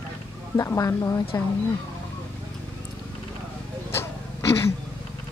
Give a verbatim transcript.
Đã bán đó chẳng